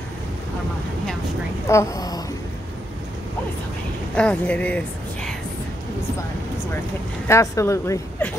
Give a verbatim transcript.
on my hamstring. Oh. Oh, it's okay. Oh, yeah, it is. Yes. It was fun. It was worth it. Absolutely.